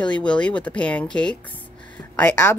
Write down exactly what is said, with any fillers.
Chili Willy with the pancakes. I absolutely